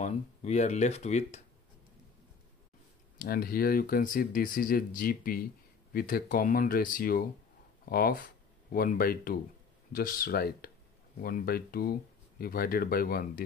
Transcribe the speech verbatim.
on, we are left with, and here you can see this is a G P with a common ratio of one by two. Just write one by two divided by one. This